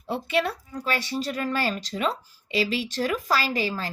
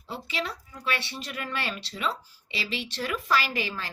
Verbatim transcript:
ఓకేనా? క్వశ్చన్ చూడండి మా ఏమి ఇచ్చారు, ఏబి ఇచ్చారు, ఫైండ్ ఏ మైనస్